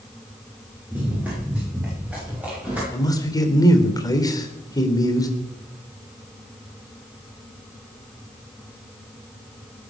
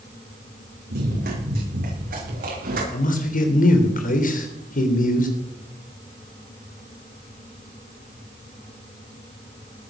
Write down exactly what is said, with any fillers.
I must be getting near the place, he mused.